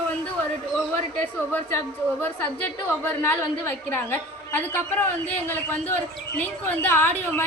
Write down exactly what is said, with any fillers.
வந்து ஒரு ஒவ்வொரு டெஸ்ட் ஒவ்வொரு சப் ஒவ்வொரு சப்ஜெக்ட்டும் ஒவ்வொரு நாள் வந்து வைக்கிறாங்க. அதுக்கப்புறம் வந்து எங்களுக்கு வந்து ஒரு லிங்க் வந்து ஆடியோ